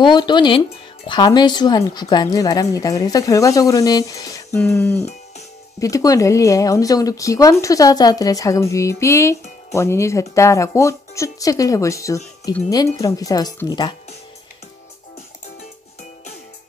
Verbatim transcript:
또는 과매수한 구간을 말합니다. 그래서 결과적으로는 음, 비트코인 랠리에 어느 정도 기관 투자자들의 자금 유입이 원인이 됐다라고 추측을 해볼 수 있는 그런 기사였습니다.